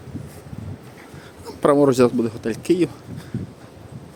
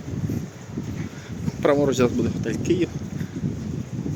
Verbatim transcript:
Праворуч зараз буде готель Київ.